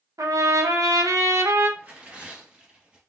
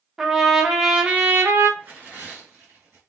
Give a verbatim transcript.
(no speech)